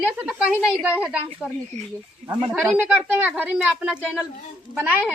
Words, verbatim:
से तो कहीं नहीं गए हैं डांस करने के लिए। घर ही में करते हैं, घर ही में अपना चैनल बनाए हैं।